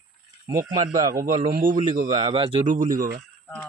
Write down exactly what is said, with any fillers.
মোক মাতবা ক'ব লম্বু বুলি ক'বা বা যদু বুলি ক'বা